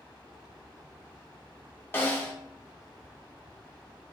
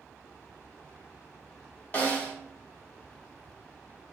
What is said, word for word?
(no speech)